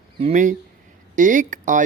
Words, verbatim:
में एक